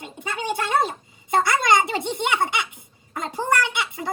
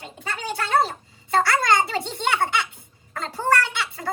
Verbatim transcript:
It's not really a trinomial. So I'm going to do a G C F of x. I'm going to pull out an x from both